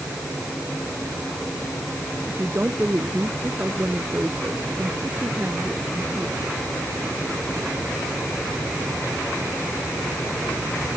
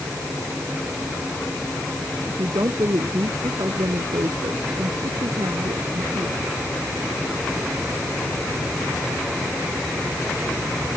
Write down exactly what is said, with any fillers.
If you don't believe, just like demonstration, then put your hand there and feel it.